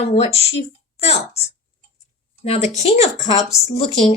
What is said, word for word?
what she felt. Now the King of Cups looking